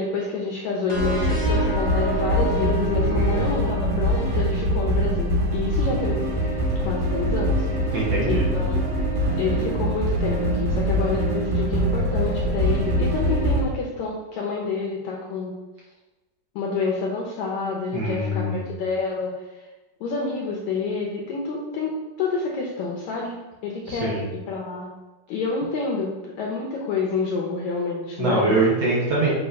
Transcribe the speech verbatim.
Depois que a gente casou, ele veio pessoas casarem várias vezes e essa mulher não estava pronta, ele ficou no Brasil. E isso já tem quase dez anos. Entendi. Então, ele ficou muito tempo aqui, só que agora ele decidiu que é importante para ele. E também tem uma questão que a mãe dele está com uma doença avançada, ele hum. quer ficar perto dela. Os amigos dele, tem, tu, tem toda essa questão, sabe? Ele quer Sim. ir pra lá. E eu entendo, é muita coisa em jogo, realmente. Não, eu entendo também.